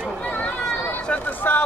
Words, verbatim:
Shut the south.